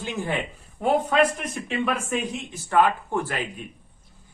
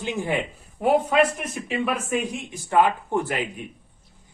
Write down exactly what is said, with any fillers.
है वो फर्स्ट सितंबर से ही स्टार्ट हो जाएगी।